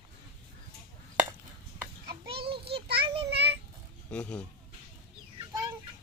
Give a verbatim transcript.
Apa ini kita nih, nah? Mhm.